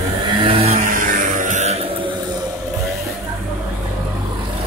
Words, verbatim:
(no speech)